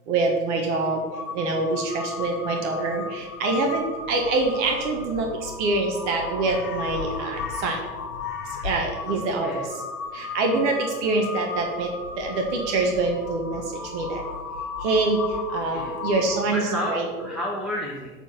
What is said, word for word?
with my job, and I will be stressed with my daughter. I haven't, I, I actually did not experience that with my uh, son. Uh, he's the oldest. I did not experience that, that meant the, the teacher is going to message me that, hey, um, your son But is not how right. how old is he?